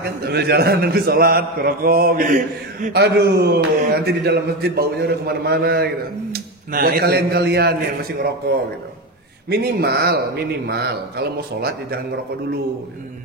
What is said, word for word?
kan sambil jalan nunggu sholat, ngerokok gitu. Aduh, nanti di dalam masjid baunya udah kemana-mana gitu. Nah, buat kalian-kalian yang masih ngerokok gitu, minimal minimal kalau mau sholat ya jangan ngerokok dulu. Hmm.